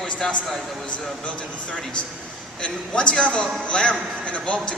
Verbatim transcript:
Always gas light that was uh, built in the thirties. And once you have a lamp and a bulb to